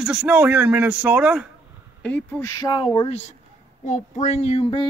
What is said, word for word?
The snow here in Minnesota. April showers will bring you maybe